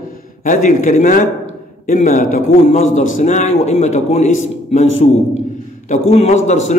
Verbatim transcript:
هذه الكلمات إما تكون مصدر صناعي وإما تكون اسم منسوب. تكون مصدر صناعي